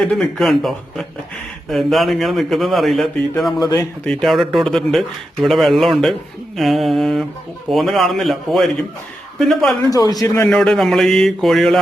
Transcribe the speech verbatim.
ആയിട്ട് നിൽക്കുകയാണ് കേട്ടോ. എന്താണ് ഇങ്ങനെ നിൽക്കുന്നതെന്ന് അറിയില്ല. തീറ്റ നമ്മളത് തീറ്റ അവിടെ ഇട്ട് കൊടുത്തിട്ടുണ്ട്. ഇവിടെ വെള്ളമുണ്ട്. പോന്ന് കാണുന്നില്ല, പോവായിരിക്കും. പിന്നെ പലരും ചോദിച്ചിരുന്നു എന്നോട്, നമ്മൾ ഈ കോഴികളെ